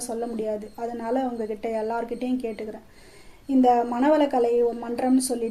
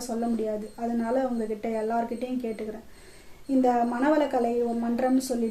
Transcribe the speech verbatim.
சொல்ல முடியாது. அதனால உங்ககிட்ட எல்லார்கிட்டையும் கேட்டுக்கிறேன். இந்த மனவளக்கலை மன்றம்னு சொல்லி